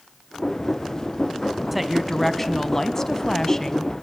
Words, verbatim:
Set your directional lights to flashing.